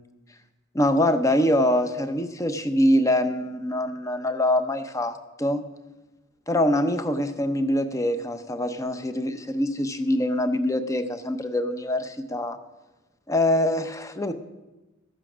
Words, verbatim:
No, guarda, io servizio civile non, non l'ho mai fatto, però un amico che sta in biblioteca, sta facendo servi- servizio civile in una biblioteca sempre dell'università, eh, lui